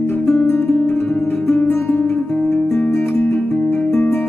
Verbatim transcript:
(no speech)